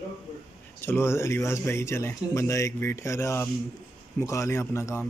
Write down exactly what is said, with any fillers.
चलो अलीवास भाई चलें, बंदा एक वेट कर रहा है, आप मुका लें अपना काम।